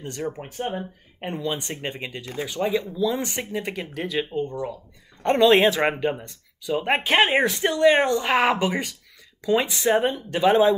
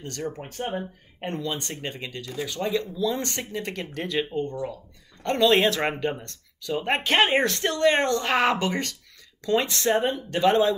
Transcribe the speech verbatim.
the zero point seven, and one significant digit there. So I get one significant digit overall. I don't know the answer. I haven't done this. So that cat hair is still there. Ah, boogers. zero point seven divided by